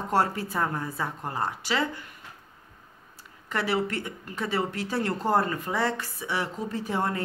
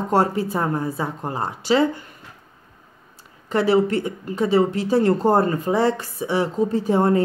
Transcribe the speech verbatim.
korpicama za kolače. Kada je u pitanju Corn Flakes, kupite one